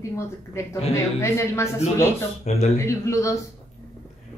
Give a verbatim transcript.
último del torneo, en el, en el más azulito, el Blue dos.